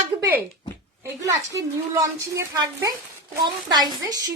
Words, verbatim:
থাকবে, এগুলো আজকে নিউ লঞ্চিং এ থাকবে কম প্রাইসে।